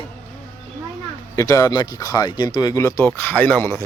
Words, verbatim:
এটা নাকি খায়, কিন্তু এগুলো তো খায় না মনে হয়।